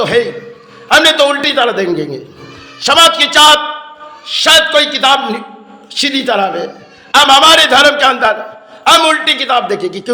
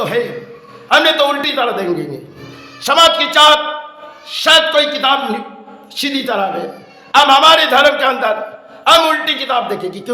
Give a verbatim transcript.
तो है, हमें तो उल्टी तरह देंगे। समाज की चाक शायद कोई किताब सीधी तरह है, हम हमारे धर्म के अंदर हम उल्टी किताब देखेंगे।